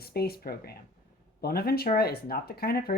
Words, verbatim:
space program. Bonaventura is not the kind of person